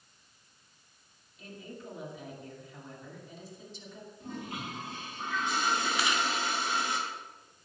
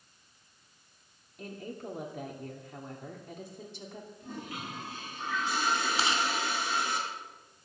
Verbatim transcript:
In April of that year, however, Edison took up